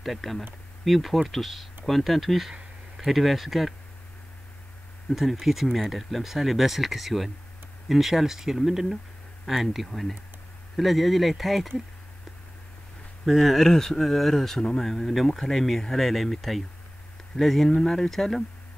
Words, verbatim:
ይጠቀማል ኢምፖርቱስ ኮንተንት ዊዝ ከዲቫይስ ጋር እንትን ፊት የሚያደርግ ለምሳሌ በስልክ ሲሆን ኢኒሺያል ስኬል ምንድነው አንድ ይሆነ ስለዚህ እዚህ ላይ ታይትል ርዕሱ ርዕሱ ነው ማለት ደግሞ ከላይ ከላይ ላይ የሚታየው ስለዚህ ምን ማድረግ ይቻላል